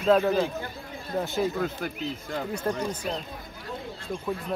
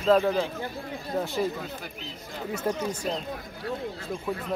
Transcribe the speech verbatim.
Да, да, да. Да, шейка. триста пятьдесят. триста пятьдесят. Чтобы хоть знать.